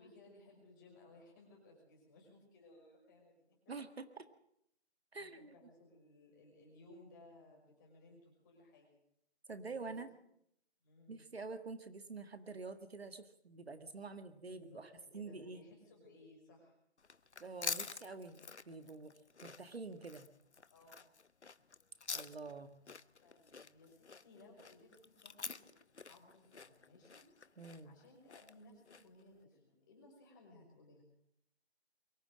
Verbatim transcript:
كده بيحب الجيم او يحب ابقى في جسمي اشوف كده اليوم ده بتمرينته بكل حاجه. تصدقي وانا نفسي قوي اكون في جسم حد رياضي كده، اشوف بيبقى جسمهم عامل ازاي، بيبقوا حاسين بايه. بيحسوا بايه صح. اه نفسي قوي بيبقوا مرتاحين كده. اه الله. يا ستي لو قدرتي تشخصي عمر ماشي امم عشان تأمني نفسك وهي طفل، ايه النصيحة اللي هتقولي لها؟